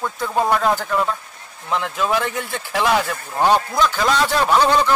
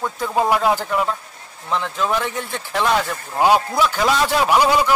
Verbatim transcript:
প্রত্যেকবার লাগা আছে কাড়াটা, মানে জবারে গেল যে খেলা আছে পুরো। হ্যাঁ পুরো খেলা আছে আর ভালো ভালো